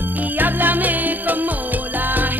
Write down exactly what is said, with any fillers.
y háblame como